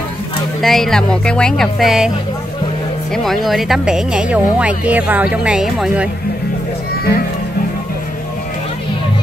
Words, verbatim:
Đây là một cái quán cà phê để mọi người đi tắm biển nhảy dù ở ngoài kia vào trong này á mọi người.